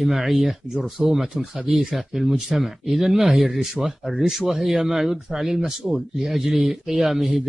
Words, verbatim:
اجتماعية جرثومة خبيثة في المجتمع. إذن ما هي الرشوة؟ الرشوة هي ما يدفع للمسؤول لأجل قيامه